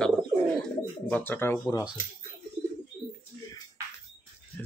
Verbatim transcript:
বাচ্চাটা উপরে আছে।